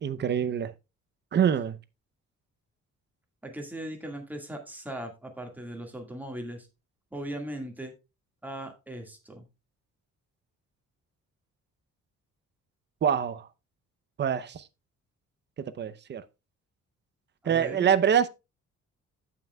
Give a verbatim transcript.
Increíble. ¿A qué se dedica la empresa Saab, aparte de los automóviles? Obviamente a esto. Wow. Pues, ¿qué te puedo decir? Eh, la empresa